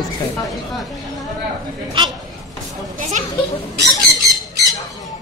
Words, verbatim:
Hey,